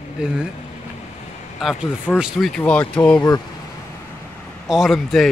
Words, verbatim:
in after the first week of October, autumn day.